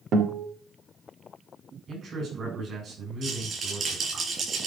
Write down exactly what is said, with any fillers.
Interest represents the moving source of